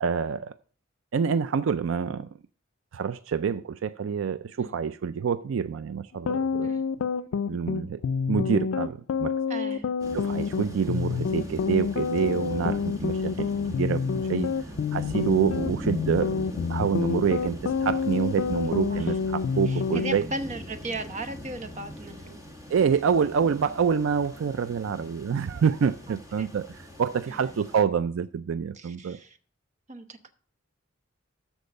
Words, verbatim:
آآ أنا أنا الحمد لله ما تخرّجت شباب وكل شيء، قال لي: "شوف عايش ولدي." هو كبير معناها ما شاء الله، الم المدير بتاع المركز. إيه. "شوف عايش ولدي الأمور هذي كذا وكذا، ونعرف أنتِ مشاغلِك كبيرة وكل شيء، حسّي له وشد هاو المامورية كانت تستحقني وهات المامورو كان يستحقوك وكل هذا شيء." قبل الربيع العربي والّا بعد منه؟ إيه أول أول ب أول ما وفى الربيع العربي فهمت؟ وقتها في حالة الفوضى نزلت الدنيا فهمت؟ فهمتك.